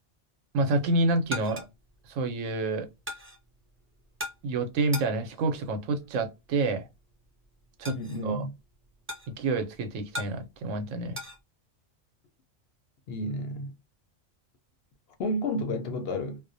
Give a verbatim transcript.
まあ先になんていうの、そういう予定みたいな飛行機とかも取っちゃって、ちょっうんと勢いをつけていきたいなって思ったね。うん。いいね。香港とか行ったことある？